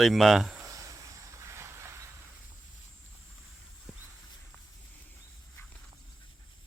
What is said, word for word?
mà